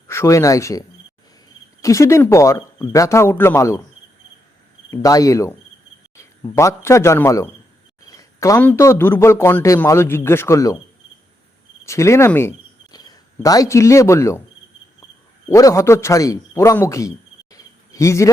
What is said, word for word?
শোয়ে নাই সে। কিছুদিন পর ব্যথা উঠল মালুর, দাই এলো, বাচ্চা জন্মালো। ক্লান্ত দুর্বল কণ্ঠে মালু জিজ্ঞেস করল, ছেলে না মেয়ে? দাই চিল্লিয়ে বলল, ওরে হতচ্ছাড়ি পোড়ামুখী, হিজড়া